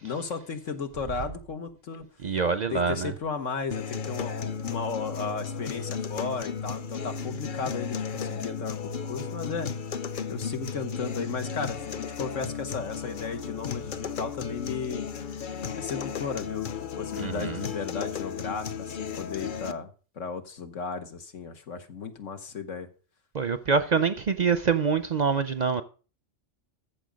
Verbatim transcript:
Não só tem que ter doutorado, como tu E olhe tem que lá, ter né? sempre um a mais, né? Tem que ter uma, uma, a experiência fora e tal. Então tá complicado aí de conseguir entrar no concurso, mas é, eu sigo tentando aí. Mas, cara, eu te confesso que essa, essa ideia de nômade digital também me é sedutora, viu? Possibilidade de Uhum. liberdade geográfica, assim, poder ir pra, pra outros lugares, assim. Acho, acho muito massa essa ideia. Pô, e o pior é que eu nem queria ser muito nômade, não.